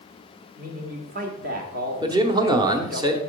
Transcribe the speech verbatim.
Meaning you fight back all the But Jim hung on, said,